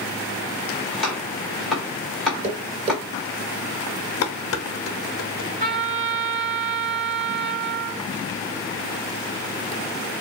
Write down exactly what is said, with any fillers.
(no speech)